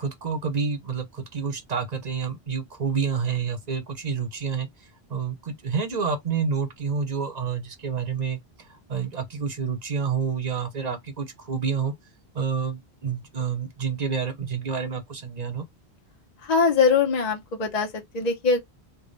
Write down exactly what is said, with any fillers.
खुद को कभी मतलब खुद की कुछ ताकतें या यूँ खूबियाँ हैं या फिर कुछ ही रुचियाँ हैं, अ, कुछ हैं जो आपने नोट की हों जो अ, जिसके बारे में अ, आपकी कुछ रुचियाँ हों या फिर आपकी कुछ खूबियाँ हों, अ, ज अ, जिनके बारे जिनके बारे में आपको संज्ञान हो? हाँ, ज़रूर मैं आपको बता सकती हूँ। देखिए